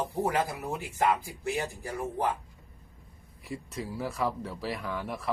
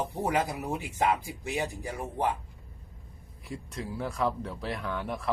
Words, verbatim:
พูดแล้วทางนู้นอีกสามสิบวิถึงจะรู้ว่าคิดถึงนะครับเดี๋ยวไปหานะครับ